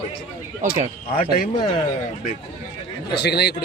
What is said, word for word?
Okay ಆ time ಬೇಕು.